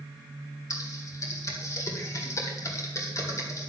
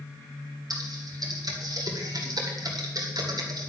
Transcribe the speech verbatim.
(no speech)